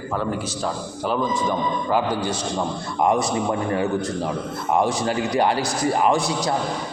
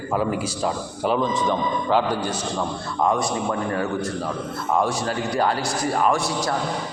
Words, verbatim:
ఫలం నీకు ఇస్తాడు. తలలో ఉంచుదాం, ప్రార్థన చేసుకుందాం. ఆవిష్ నిమ్మని అడుగుచున్నాడు. ఆవిషని అడిగితే ఆవిష్ ఆవిషిచ్చాడు.